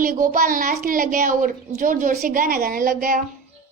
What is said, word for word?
गोपाल नाचने लग गया और जोर जोर से गाना गाने लग गया।